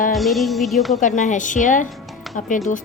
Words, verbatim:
मेरी वीडियो को करना है शेयर अपने दोस्त